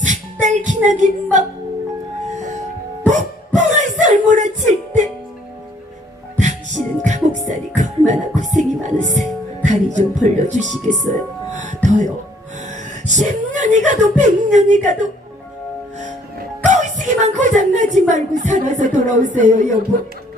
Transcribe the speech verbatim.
햇달기나긴 막 뽕뽕한 썰 몰아칠 때 당신은 감옥살이고 얼마나 고생이 많으세요. 다리 좀 벌려주시겠어요? 더요. 십년이 가도 백년이 가도 거시기만 고장나지 말고 살아서 돌아오세요, 여보.